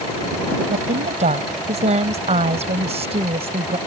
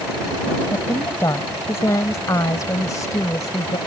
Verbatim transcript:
But in the dark his lamb's eyes were mysteriously bright.